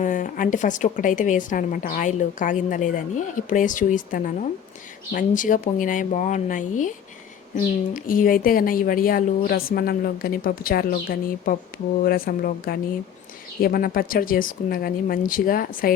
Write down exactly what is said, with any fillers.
అంటే ఫస్ట్ ఒక్కటైతే వేసినా అనమాట, ఆయిల్ కాగిందా లేదని. ఇప్పుడు వేసి చూపిస్తున్నాను. మంచిగా పొంగినాయి, బాగున్నాయి. ఇవైతే కన్నా ఈ వడియాలు రసమన్నంలోకి కానీ, పప్పుచారులోకి కానీ, పప్పు రసంలోకి కానీ, ఏమన్నా పచ్చడి చేసుకున్నా కానీ మంచిగా సైడ్